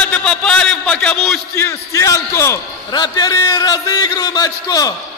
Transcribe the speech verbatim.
Попали в боковую стенку. Раперы разыгрываем очко.